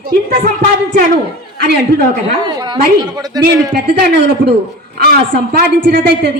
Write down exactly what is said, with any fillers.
ఇంత సంపాదించాను అని అంటున్నావు కదా, మరి నేను పెద్దదాన్ని అయినప్పుడు ఆ సంపాదించినదైతే